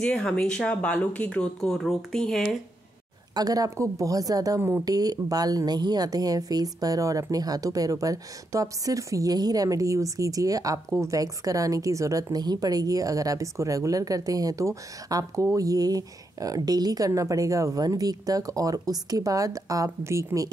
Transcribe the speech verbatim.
ये हमेशा बालों की ग्रोथ को रोकती हैं। अगर आपको बहुत ज़्यादा मोटे बाल नहीं आते हैं फेस पर और अपने हाथों पैरों पर, तो आप सिर्फ यही रेमेडी यूज़ कीजिए। आपको वैक्स कराने की ज़रूरत नहीं पड़ेगी। अगर आप इसको रेगुलर करते हैं तो आपको ये डेली करना पड़ेगा वन वीक तक, और उसके बाद आप वीक में